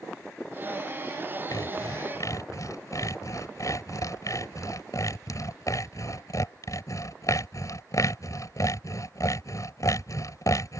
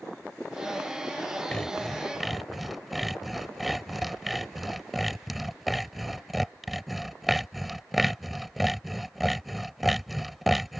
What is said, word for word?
(no speech)